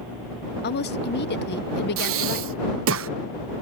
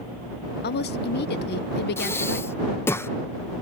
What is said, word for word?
Almost immediately, he began to write.